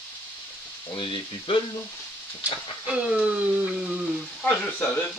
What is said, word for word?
On est des people, nous. euh... Ah, je savais.